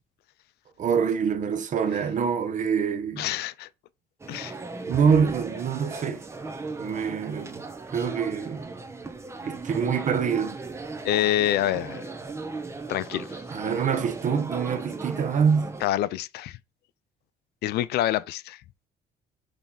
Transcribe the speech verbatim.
Horrible persona, no, eh, no, no, no lo sé. Me, me- creo que estoy muy perdido. Eh, a ver, a ver, a ver. Tranquilo. A ver, una pistita, una pistita más. Te voy a dar la pista. Es muy clave la pista.